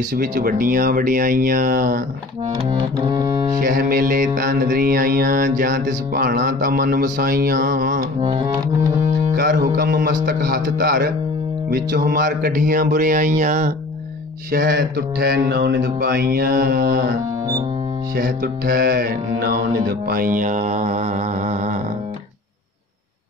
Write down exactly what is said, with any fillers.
इस विच वड्डियां वडियाइयां शह मेले तनदरी आइयां जां तिस भाणा ता मन वसाइयां। कर हुक्म मस्तक हथ धर विचों मार कढ़ियां बुरियाइयां शह तुठै नौ निध पाइयां शह तुठै नौ निध पाइयां।